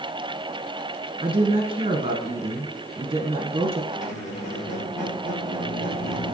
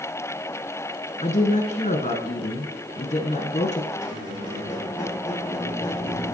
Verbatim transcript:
I did not care about eating, and did not go to